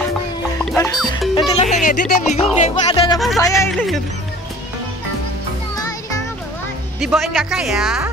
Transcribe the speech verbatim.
Nanti lo ngedit ya bingung deh, gua ada nama saya ini. Dibawain kakak ya.